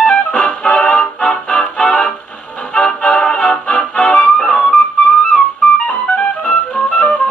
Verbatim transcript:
(no speech)